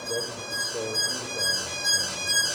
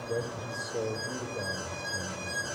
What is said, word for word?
Questions so beautiful.